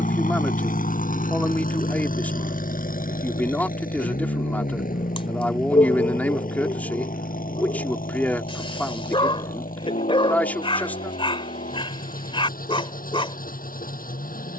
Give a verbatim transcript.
humanity. Follow me to aid this man. If you be not, it is a different matter, and I warn you in the name of courtesy, which you appear profoundly ignorant, that I shall chastise you.